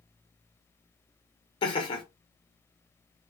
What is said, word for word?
(no speech)